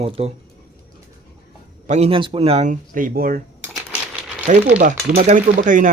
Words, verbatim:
moto. Pang-enhance po ng flavor. Kayo po ba? Gumagamit po ba kayo ng